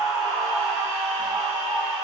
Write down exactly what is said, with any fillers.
(no speech)